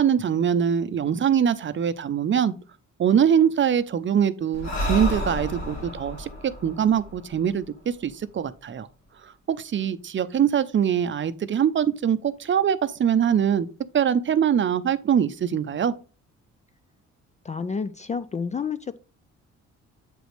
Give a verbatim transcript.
하는 장면을 영상이나 자료에 담으면 어느 행사에 적용해도 주민들과 아이들 모두 더 쉽게 공감하고 재미를 느낄 수 있을 것 같아요. 혹시 지역 행사 중에 아이들이 한 번쯤 꼭 체험해 봤으면 하는 특별한 테마나 활동이 있으신가요? 나는 지역 농산물 주